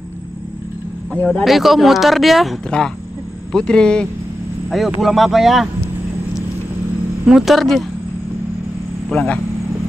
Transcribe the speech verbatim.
Ayo dadah. Eh kok muter dia? Putra. Putri. Ayo pulang apa ya? Muter dia. Pulang kah?